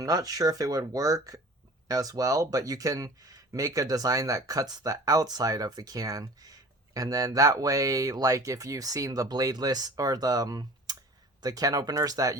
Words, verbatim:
I'm not sure if it would work as well, but you can make a design that cuts the outside of the can. And then that way, like if you've seen the bladeless or the, um, the can openers that